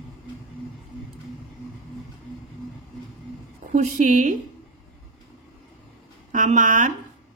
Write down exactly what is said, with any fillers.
খুশি আমার